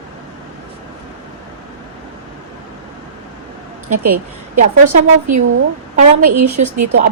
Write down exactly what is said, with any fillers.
Okay. Yeah, for some of you, parang may issues dito